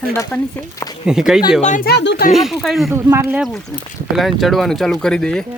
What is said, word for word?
ઠંડા પાણી છે કહી દેવાનું દુકાન હતું કઈ હતું માર લેવું હતું પેલા ચડવાનું ચાલુ કરી દઈએ